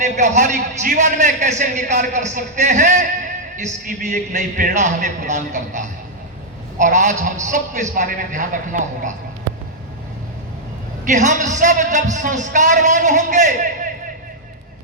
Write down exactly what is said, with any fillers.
व्यवहारिक जीवन में कैसे निकाल कर सकते हैं, इसकी भी एक नई प्रेरणा हमें प्रदान करता है। और आज हम सबको इस बारे में ध्यान रखना होगा कि हम सब जब संस्कारवान होंगे